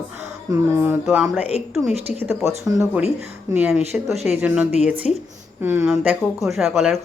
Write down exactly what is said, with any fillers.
তো আমরা একটু মিষ্টি খেতে পছন্দ করি নিরামিষে, তো সেই জন্য দিয়েছি। দেখো খোসা কলার